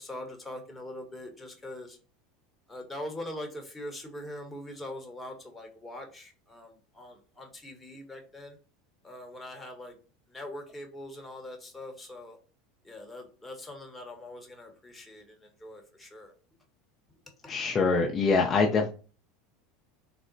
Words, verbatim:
nostalgia talking a little bit, just because uh, that was one of like the few superhero movies I was allowed to like watch um, on on T V back then. Uh, when I had like network cables and all that stuff. So yeah, that that's something that I'm always gonna appreciate and enjoy for sure. Sure. Yeah, I def